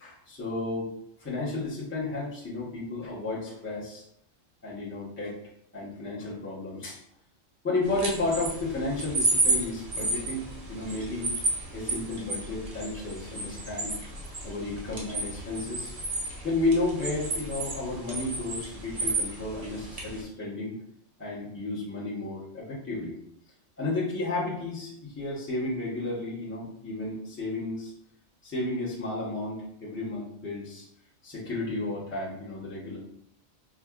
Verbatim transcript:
So financial discipline helps you know people avoid stress and you know debt and financial problems. One important part of the financial discipline is budgeting. You know, making a simple budget helps us understand our income and expenses. When we know where you know our money goes, we can control unnecessary spending and use money more effectively. Another key habit is here saving regularly. You know, even savings, saving a small amount every month builds security over time. You know, the regular